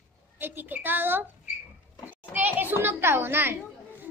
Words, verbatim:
etiquetado. Este es un octagonal.